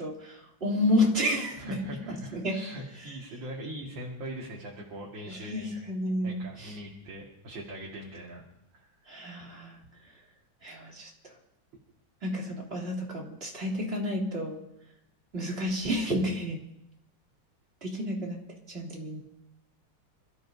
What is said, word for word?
思ってますね。いいですね。なんかいい先輩ですね。ちゃんとこう練習にですなんね。か見に行って教えてあげてみたいな。はあ、でもちょっと、なんかその技とかも伝えていかないと難しいんで、できなくなってっちゃうんで、みんな。